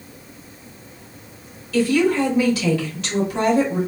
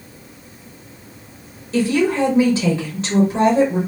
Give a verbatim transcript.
If you had me taken to a private